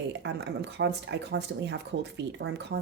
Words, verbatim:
I'm, I'm const I constantly have cold feet, or I'm constantly